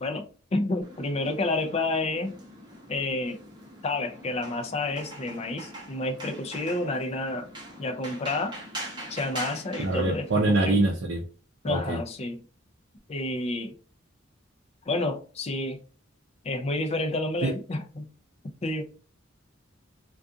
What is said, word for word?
Bueno, primero que la arepa es, eh, sabes, que la masa es de maíz, un maíz precocido, una harina ya comprada, se amasa y Ah, todo le ponen esto. harina sería. Ok. Ajá, sí. Y bueno, sí, es muy diferente al omelette. Sí, Sí,